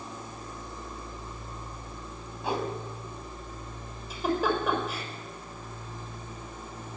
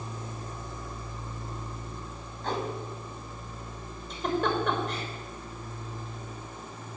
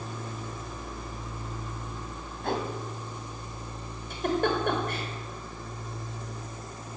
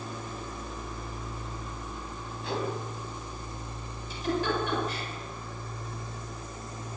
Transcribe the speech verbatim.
(no speech)